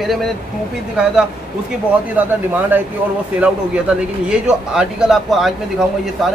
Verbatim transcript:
पहले मैंने to piece दिखाया था, उसकी बहुत ही ज़्यादा डिमांड आई थी और वो सेल आउट हो गया था। लेकिन ये जो आर्टिकल आपको आज मैं दिखाऊंगा ये सारे